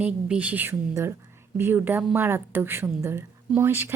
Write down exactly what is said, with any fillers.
অনেক বেশি সুন্দর, ভিউটা মারাত্মক সুন্দর। মহেশখালী